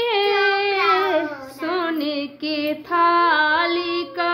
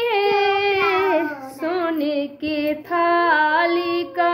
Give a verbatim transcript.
सोने के थाली का